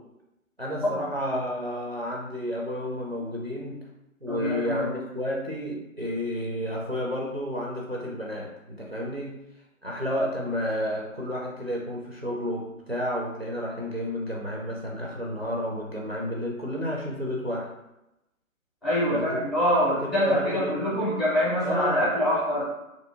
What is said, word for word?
انا طبعا. الصراحه عندي ابويا وامي موجودين، ربنا وعندي يرحمه. اخواتي. إيه، اخويا برضو، وعندي اخواتي البنات، انت فاهمني. احلى وقت اما كل واحد كده يكون في شغله وبتاع، وتلاقينا رايحين جايين متجمعين مثلا اخر النهار، او متجمعين بالليل كلنا عايشين في بيت واحد. ايوه فاهم، فبتبقى اللي هو بتبقى الدفى كده ايام كلكم جميله. متجمعين مثلا على اه. اكله واحده.